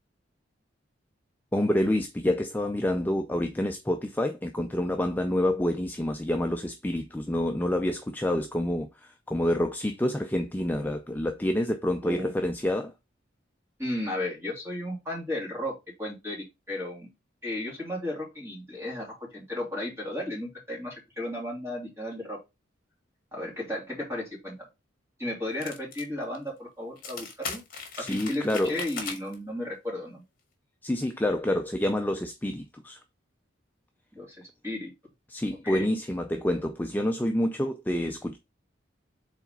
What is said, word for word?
Hombre Luis, pilla que estaba mirando ahorita en Spotify, encontré una banda nueva buenísima, se llama Los Espíritus, no, no la había escuchado, es como, como de rockcito, es argentina, ¿la, la tienes de pronto ahí referenciada? Mm, a ver, yo soy un fan del rock, te cuento, Eric, pero eh, yo soy más de rock en inglés, de rock ochentero por ahí, pero dale, nunca está de más escuchar una banda digital de rock. A ver, ¿qué tal? ¿Qué te pareció? Cuéntame. Si me podrías repetir la banda, por favor, para buscarlo. Así sí Sí, la claro, escuché y no, no me recuerdo, ¿no? sí, sí, claro, claro, se llaman Los Espíritus. Los espíritus. Sí, Ok. buenísima, te cuento, pues yo no soy mucho de escuchar.